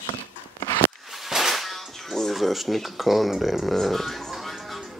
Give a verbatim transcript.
We was at Sneaker Con today, man.